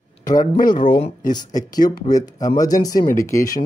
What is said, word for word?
Treadmill room is equipped with emergency medication